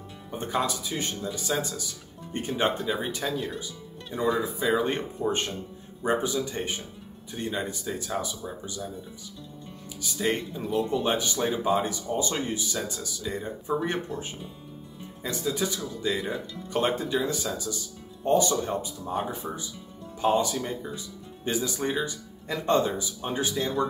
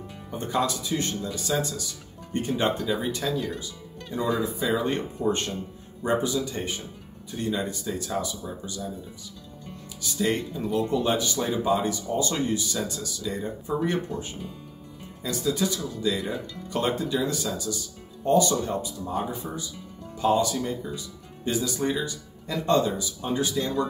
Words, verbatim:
of the Constitution that a census be conducted every ten years in order to fairly apportion representation to the United States House of Representatives. State and local legislative bodies also use census data for reapportionment, and statistical data collected during the census also helps demographers, policymakers, business leaders, and others understand where